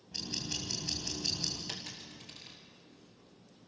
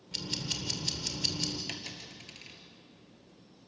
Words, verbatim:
(no speech)